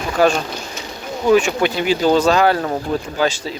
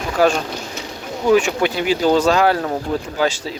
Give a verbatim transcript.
покажу курочок, потім відео у загальному будете бачити